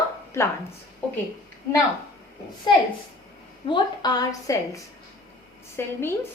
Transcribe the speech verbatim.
plants. Okay, now cells. What are cells? Cell means